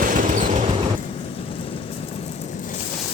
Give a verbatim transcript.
(no speech)